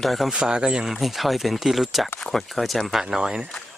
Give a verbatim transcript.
ดอยคำฟ้าก็ยังไม่ค่อยเป็นที่รู้จักคนก็จะมาน้อยนะ